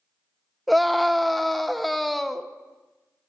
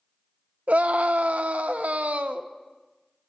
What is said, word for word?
Oh!